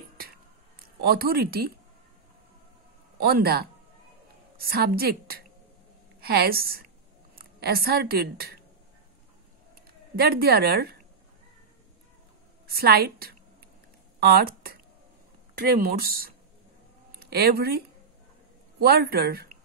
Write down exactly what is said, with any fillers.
authority on the subject has asserted that there are slight earth tremors every quarter